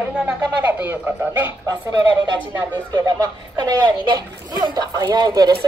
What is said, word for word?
鳥の仲間だということをね忘れられがちなんですけれども、このようにねビュンと泳いでる姿